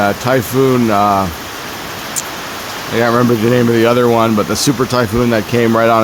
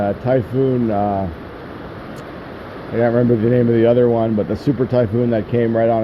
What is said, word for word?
Uh, typhoon, uh, I can't remember the name of the other one, but the super typhoon that came right on